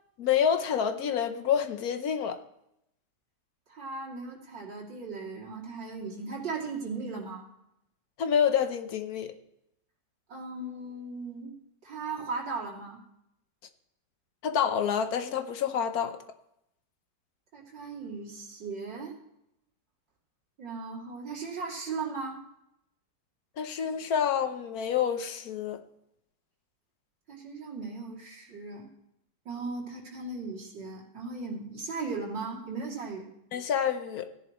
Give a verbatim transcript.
没有踩到地雷，不过很接近了。它没有踩到地雷，然后它还有雨欣，它掉进井里了吗？他没有掉进井里，嗯，它滑倒了吗？他倒了，但是他不是滑倒的。它穿雨鞋，然后它身上湿了吗？他身上没有湿，它身上没有湿，然后它穿了雨鞋，然后也下雨了吗？也没有下雨。没下雨。